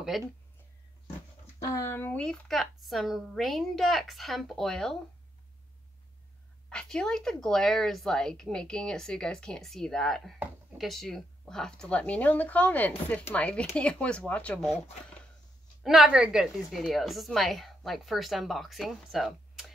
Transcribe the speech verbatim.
COVID. Um, we've got some Rain-Dex hemp oil. I feel like the glare is like making it so you guys can't see that. I guess you will have to let me know in the comments if my video was watchable. I'm not very good at these videos. This is my like first unboxing, so